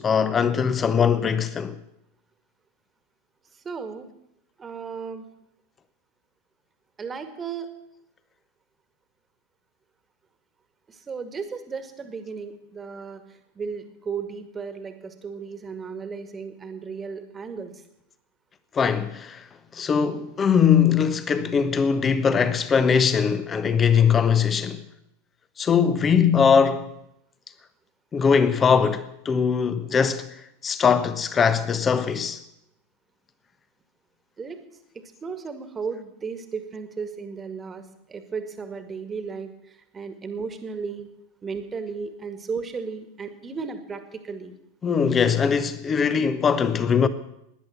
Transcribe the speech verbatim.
or until someone breaks them. So, um like a so this is just the beginning. The will go deeper, like a stories and analyzing and real angles. Fine. So let's get into deeper explanation and engaging conversation. So we are going forward to just start to scratch the surface. Let's explore some how these differences in the laws affects our daily life and emotionally, mentally, and socially, and even uh, practically. Hmm, yes, and it's really important to remember.